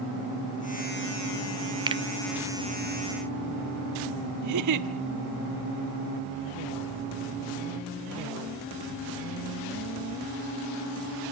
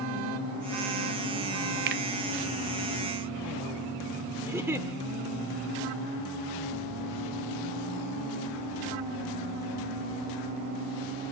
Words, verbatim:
(no speech)